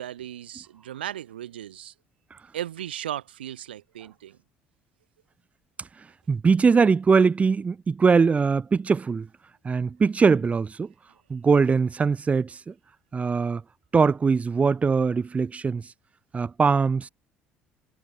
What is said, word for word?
Valleys, dramatic ridges. Every shot feels like painting. Beaches are equality equal uh, pictureful and pictureable also. Golden sunsets, uh, turquoise water reflections, uh, palms.